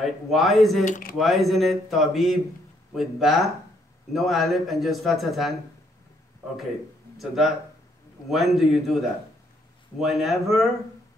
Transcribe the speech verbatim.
Right? Why is it? Why isn't it tabib with ba, no alif, and just fathatan? Okay, so that when do you do that? Whenever